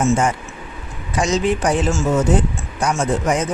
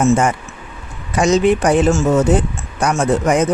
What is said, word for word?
வந்தார். கல்வி பயிலும்போது தமது வயது